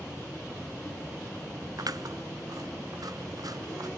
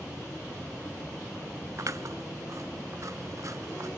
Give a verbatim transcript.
(no speech)